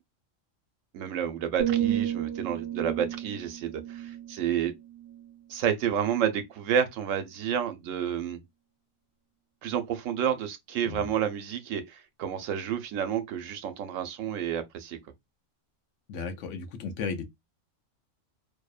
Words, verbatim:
Même là où la batterie, je me mettais dans le rythme de la batterie, j'essayais de c'est ça a été vraiment ma découverte, on va dire, de, mmh plus en profondeur de ce qu'est vraiment la musique et comment ça se joue finalement que juste entendre un son et apprécier, quoi. D'accord et du coup ton père il est